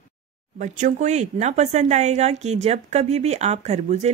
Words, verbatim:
बच्चों को ये इतना पसंद आएगा कि जब कभी भी आप खरबूजे